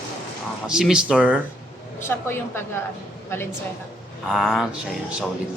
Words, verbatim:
Uh, si Mister? Siya po yung taga Valenzuela. Ah, siya yung solid.